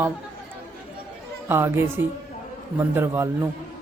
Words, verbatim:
ਆ ਗਏ ਸੀ ਮੰਦਰ ਵੱਲ ਨੂੰ।